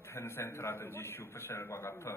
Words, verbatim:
텐센트라든지 슈퍼셀과 같은